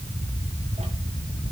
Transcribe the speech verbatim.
(no speech)